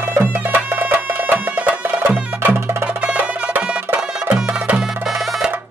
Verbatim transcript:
(no speech)